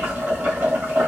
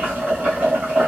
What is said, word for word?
(no speech)